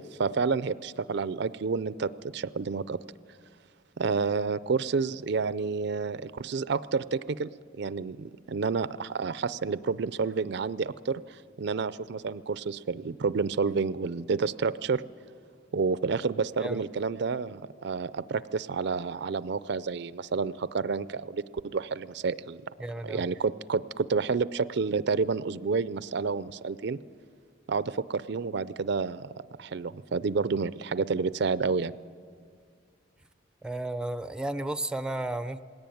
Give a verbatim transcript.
ففعلا هي بتشتغل على الاي كيو ان انت تشغل دماغك اكتر. كورسز يعني الكورسز اكتر تكنيكال، يعني ان انا احسن البروبلم سولفنج عندي اكتر، ان انا اشوف مثلا كورسز في البروبلم سولفنج والداتا ستراكشر، وفي الاخر بستخدم جامد. الكلام ده ابراكتس على على مواقع زي مثلا هاكر رانك او ليت كود واحل مسائل. جامد أوي. يعني كنت كنت كنت بحل بشكل تقريبا اسبوعي مساله ومسالتين، اقعد افكر فيهم وبعد كده احلهم، فدي برضو من الحاجات اللي بتساعد قوي يعني. آه يعني بص انا ممكن